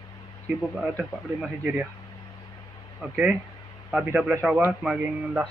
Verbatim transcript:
seribu empat ratus empat puluh lima Hijriah. Okey, habis dah bulan Syawal, semakin last